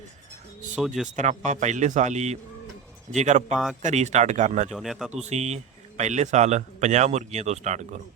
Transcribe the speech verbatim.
ਸੋ ਜਿਸ ਤਰ੍ਹਾਂ ਆਪਾਂ ਪਹਿਲੇ ਸਾਲ ਹੀ ਜੇਕਰ ਆਪਾਂ ਘਰੇ ਸਟਾਰਟ ਕਰਨਾ ਚਾਹੁੰਦੇ ਹਾਂ ਤਾਂ ਤੁਸੀਂ ਪਹਿਲੇ ਸਾਲ ਪੰਜਾਹ ਮੁਰਗੀਆਂ ਤੋਂ ਸਟਾਰਟ ਕਰੋ।